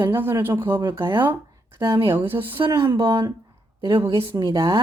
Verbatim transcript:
연장선을 좀 그어볼까요? 그 다음에 여기서 수선을 한번 내려보겠습니다.